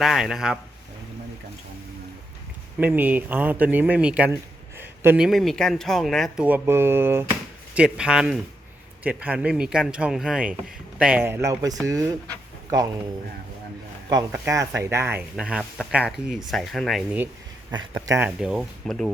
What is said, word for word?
ได้นะครับไม่มีการช่องไม่มีอ๋อตัวนี้ไม่มีกันตัวนี้ไม่มีกั้นช่องนะตัวเบอร์เจ็ดพันเจ็ดพันไม่มีกั้นช่องให้แต่เราไปซื้อกล่องกล่องตะกร้าใส่ได้นะครับตะกร้าที่ใส่ข้างในนี้อ่ะตะกร้าเดี๋ยวมาดู